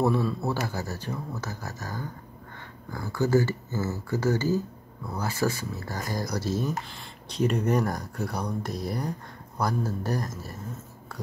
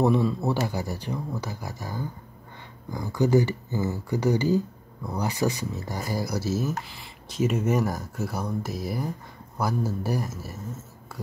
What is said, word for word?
오는 오다 가다죠. 오다 가다. 어, 그들이 어, 그들이 왔었습니다. 에, 어디 키르베나 그 가운데에 왔는데 이제